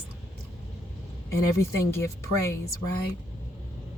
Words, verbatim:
and everything give praise, right?